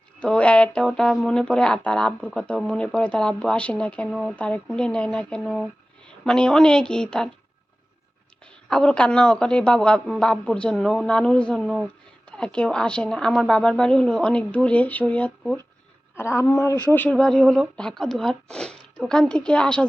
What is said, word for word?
তো এটা ওটা মনে পড়ে, আর তার আব্বুর কথা মনে পড়ে, তার আব্বু আসে না কেন, তারে কুলে নেয় না কেন, মানে অনেকই তার আব্বুর কান্নাও করে বাবু আব্বুর জন্য, নানুর জন্য, তারা কেউ আসে না। আমার বাবার বাড়ি হলো অনেক দূরে শরীয়তপুর, আর আমার শ্বশুর বাড়ি হলো ঢাকা দুহার। তো ওখান থেকে আসা